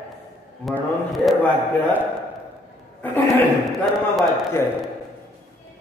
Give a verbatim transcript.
म्हणून हे वाक्य कर्मवाच्य